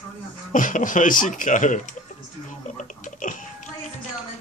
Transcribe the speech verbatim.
Vai ficar.